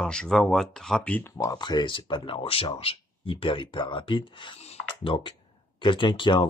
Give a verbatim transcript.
vingt watts rapide. Bon, après, c'est pas de la recharge hyper, hyper rapide. Donc, quelqu'un qui a un